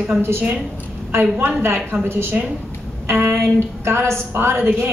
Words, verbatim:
competition. I won that competition and got a spot at the game.